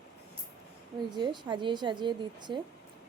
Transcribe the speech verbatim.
ওই যে সাজিয়ে সাজিয়ে দিচ্ছে।